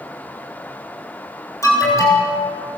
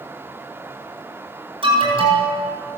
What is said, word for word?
(no speech)